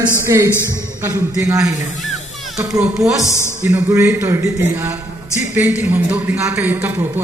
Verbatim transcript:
stage kaluntinga hile ka propose inaugurator diti a chi painting hongdok dinga kai ka propose